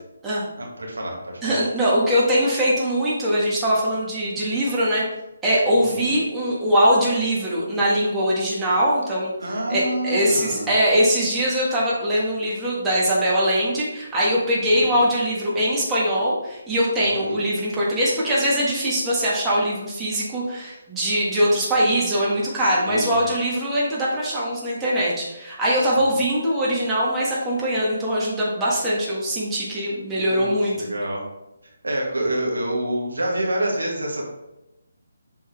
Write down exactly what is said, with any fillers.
Ah. Não, pode falar, pode falar. Não, o que eu tenho feito muito, a gente estava falando de, de livro, né? É Uhum. ouvir um, o audiolivro na língua original. Então, é, esses, Ah, é, esses dias eu estava lendo um livro da Isabel Allende, aí eu peguei o uhum, audiolivro em espanhol e eu tenho o uhum, livro em português, porque às vezes é difícil você achar o livro físico de, de outros países ou é muito caro, mas o sim. audiolivro ainda dá para achar uns na internet. Aí eu tava ouvindo o original, mas acompanhando, então ajuda bastante. Eu senti que melhorou Hum, muito. legal. É, eu, eu já vi várias vezes essa